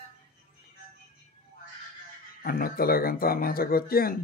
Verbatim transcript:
Ano talagang tamang sagot yan?